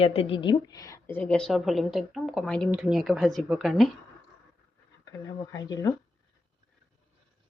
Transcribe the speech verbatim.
ইয়াতে দি দিম যে গেছৰ ভলিউমটো একদম কমাই দিম ধুনীয়াকৈ ভাজিবৰ কাৰণে এফালে বহাই দিলোঁ